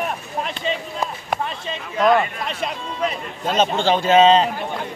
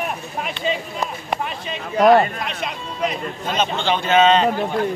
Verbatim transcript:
चला पुढे जाऊ द्या.